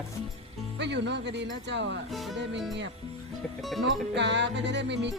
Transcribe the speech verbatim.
ก็อยู่นอกก็ดีนะเจ้าอ่ะจะได้ไม่เงียบนกกาก็จะได้ไม่มี